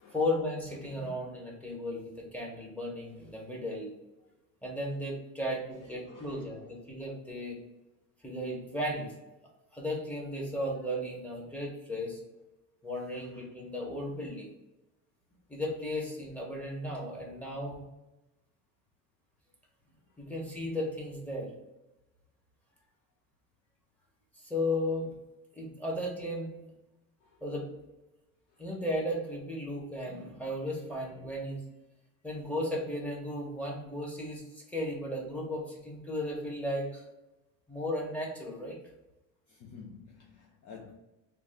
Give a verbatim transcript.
Four men sitting around in a table with a candle burning in the middle, and then they try to get closer. They figure they figure it vanished. Other claim they saw a girl in a red dress wandering between the old building. Is the place in abandoned now, and now you can see the things there. So it, other claim was a you know they had a creepy look, and I always find when is when ghosts appear and go one ghost is scary, but a group of sitting together feel like more unnatural, right?